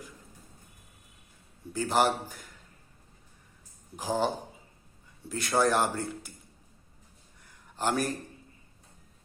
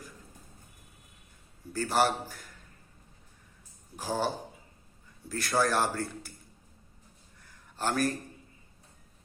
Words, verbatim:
বিভাগ ঘ বিষয় আবৃত্তি। আমি